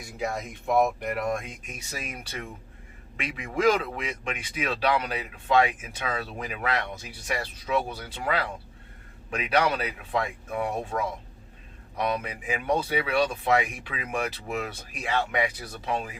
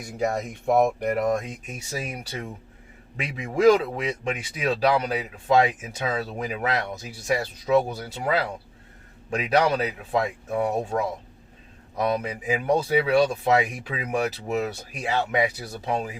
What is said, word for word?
guy he fought that uh, he, he seemed to be bewildered with, but he still dominated the fight in terms of winning rounds. He just had some struggles in some rounds, but he dominated the fight uh, overall. Um, and, and most every other fight, he pretty much was, he outmatched his opponent. He